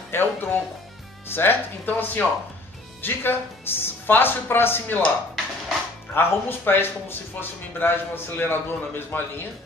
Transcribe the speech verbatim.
é o tronco, certo? Então assim, ó, dica fácil para assimilar. Arruma os pés como se fosse uma embreagem de um acelerador na mesma linha.